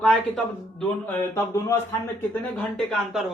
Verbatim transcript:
कहा कि तब दोनों तब दोनों स्थान में कितने घंटे का अंतर